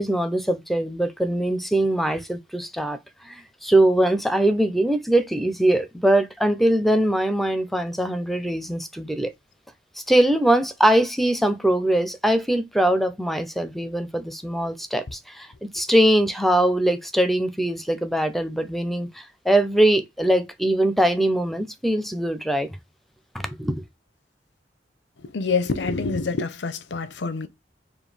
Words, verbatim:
is not the subject, but convincing myself to start. So once I begin, it gets easier. But until then, my mind finds a hundred reasons to delay. Still, once I see some progress, I feel proud of myself even for the small steps. It's strange how like studying feels like a battle, but winning every like even tiny moments feels good, right? Yes, starting is the toughest part for me.